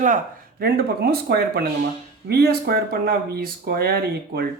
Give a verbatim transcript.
ரெண்டு பக்கமும் square பண்ணுங்கம்மா. வியை square பண்ணால் வி ஸ்கொயர் ஈக்குவல்